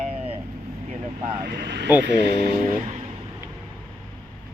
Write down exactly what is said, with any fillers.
เกียร์เปล่าโอ้โห